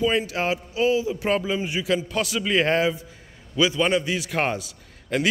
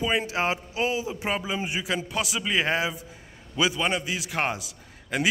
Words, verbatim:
point out all the problems you can possibly have with one of these cars.